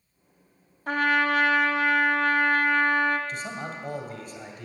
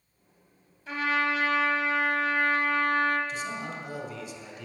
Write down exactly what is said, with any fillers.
To sum up all of these ideas,